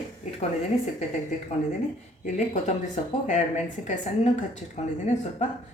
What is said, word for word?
ಇಟ್ಕೊಂಡಿದ್ದೀನಿ, ಸಿಪ್ಪೆ ತೆಗೆದು ಇಟ್ಕೊಂಡಿದ್ದೀನಿ. ಇಲ್ಲಿ ಕೊತ್ತಂಬರಿ ಸೊಪ್ಪು, ಎರಡು ಮೆಣಸಿನ್ಕಾಯಿ ಸಣ್ಣಕ್ಕೆ ಹಚ್ಚಿಟ್ಕೊಂಡಿದ್ದೀನಿ, ಸ್ವಲ್ಪ